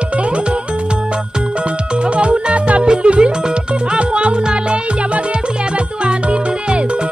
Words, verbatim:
Kau nak tapi divi, aku nak leh jawab dia.